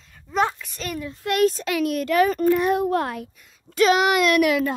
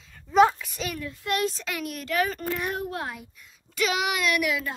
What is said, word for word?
rocks in the face and you don't know why. Dun, dun, dun, dun.